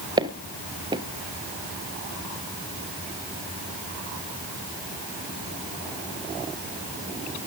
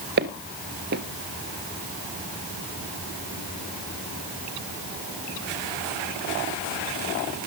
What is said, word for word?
(no speech)